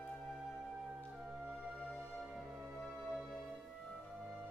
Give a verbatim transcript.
(no speech)